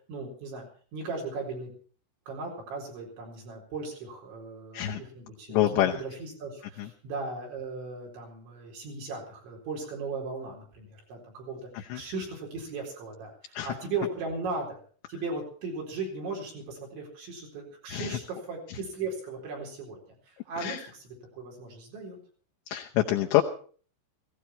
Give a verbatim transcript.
ну, не знаю, не каждый кабельный канал показывает, там, не знаю, польских э, каких-нибудь Глобально. кинематографистов, Мгм. да, э, там, э, семидесятых, э, польская новая волна, например, да, там, какого-то Мгм. Кшиштофа Кислевского, да. А тебе вот прям надо, тебе вот, ты вот жить не можешь, не посмотрев Кшиштофа Кшиштофа Кислевского прямо сегодня. А Netflix тебе такую возможность дает. Это не тот